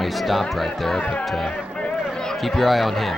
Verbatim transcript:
He stopped right there, but uh, keep your eye on him.